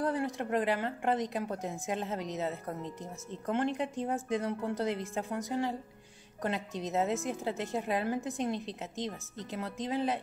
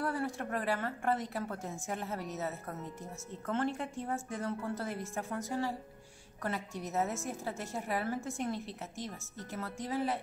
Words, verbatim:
El objetivo de nuestro programa radica en potenciar las habilidades cognitivas y comunicativas desde un punto de vista funcional, con actividades y estrategias realmente significativas y que motiven la